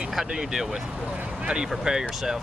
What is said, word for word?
How do you deal with it? How do you prepare yourself?